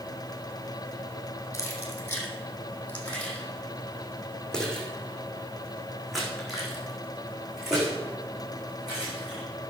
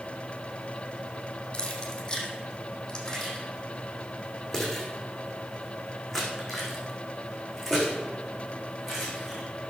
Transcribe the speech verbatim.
(no speech)